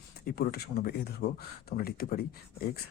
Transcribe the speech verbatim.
এই পুরোটা সমান হবে এ ধরবো, তো আমরা লিখতে পারি এক্স